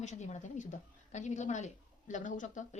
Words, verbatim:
information घे म्हणत आहे ना मी सुद्धा, कारण की मी तुला म्हणाले लग्न होऊ शकतं,